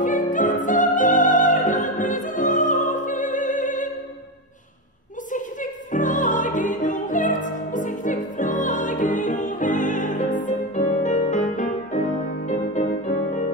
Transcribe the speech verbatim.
(no speech)